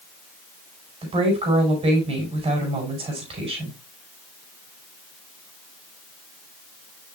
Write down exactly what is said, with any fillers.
The brave girl obeyed me without a moment's hesitation.